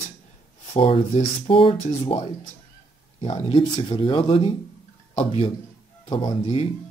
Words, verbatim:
for this sport is white. يعني لبسي في الرياضة دي أبيض. طبعا دي